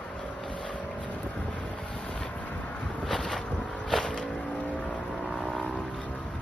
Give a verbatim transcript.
(no speech)